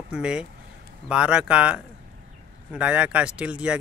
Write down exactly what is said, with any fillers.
में बारह का डाया का स्टील दिया